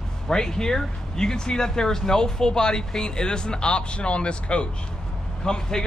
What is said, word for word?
Right here, you can see that there is no full body paint. It is an option on this coach. Come take a